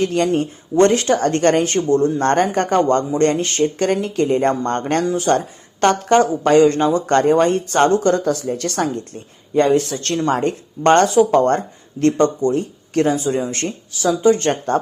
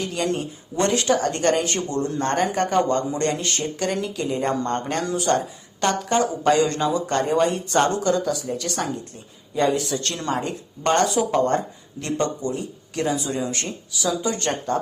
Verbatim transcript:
यांनी वरिष्ठ अधिकाऱ्यांशी बोलून नारायण काका वाघमोडे यांनी शेतकऱ्यांनी केलेल्या मागण्यांनुसार तात्काळ उपाययोजना व कार्यवाही चालू करत असल्याचे सांगितले। यावेळी सचिन महाडिक, बाळासाहेब पवार, दीपक कोळी, किरण सूर्यवंशी, संतोष जगताप,